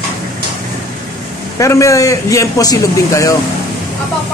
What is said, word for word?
Pero may liempo silog din kayo?